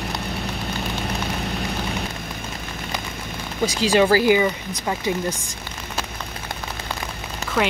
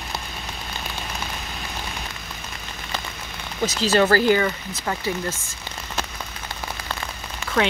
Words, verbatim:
Whiskey's over here inspecting this crane.